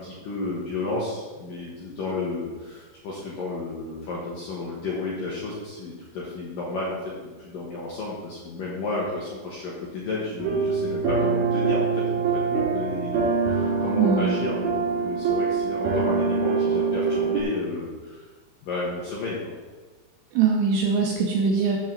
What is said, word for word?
un petit peu violence, mais dans le, je pense que dans le, enfin, dans le déroulé de la chose, c'est tout à fait normal en fait, de plus dormir ensemble, parce que même moi, de toute façon, quand je suis à côté d'elle, je ne sais même pas comment tenir en fait, concrètement, et comment agir. Donc c'est vrai que c'est encore un élément qui vient perturber euh, bah, mon sommeil. Ah oui, je vois ce que tu veux dire.